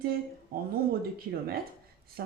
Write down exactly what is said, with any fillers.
en nombre de kilomètres.